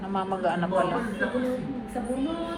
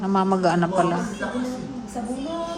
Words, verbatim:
Namamagaan na pala. Sa bunot.